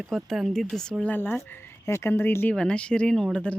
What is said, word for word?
ಯಾಕೋತ ಅಂದಿದ್ದು ಸುಳ್ಳಲ್ಲ. ಯಾಕಂದ್ರೆ ಇಲ್ಲಿ ವನಶಿರಿ ನೋಡಿದ್ರೆ